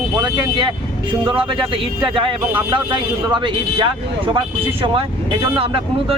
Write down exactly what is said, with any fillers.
বলেছেন যে সুন্দরভাবে যাতে ঈদটা যায় এবং আমরাও চাই সুন্দরভাবে ঈদ যাক, সবার খুশির সময়। এই জন্য আমরা কোনো